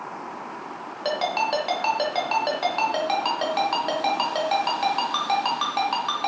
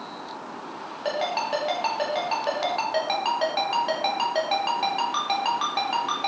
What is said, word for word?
(no speech)